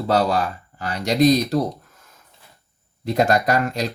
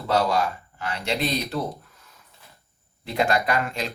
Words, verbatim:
bawah. Nah, jadi itu dikatakan L